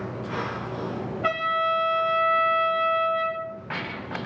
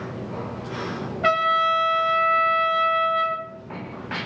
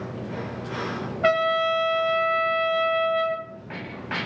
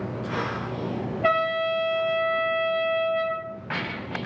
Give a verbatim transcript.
(no speech)